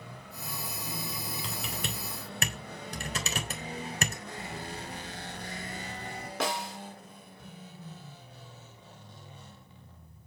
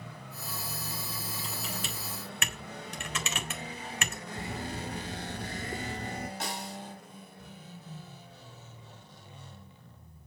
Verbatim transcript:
(no speech)